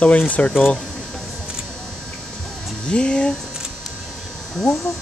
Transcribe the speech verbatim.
Sewing circle. Yeah. Whoa.